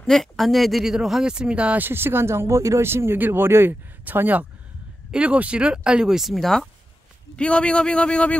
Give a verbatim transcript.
네, 안내해 드리도록 하겠습니다. 실시간 정보 일월 십육일 월요일 저녁 일곱 시를 알리고 있습니다. 빙어 빙어 빙어 빙어 빙어